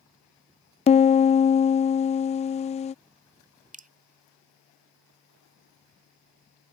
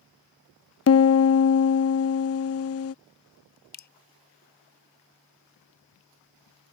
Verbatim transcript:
(no speech)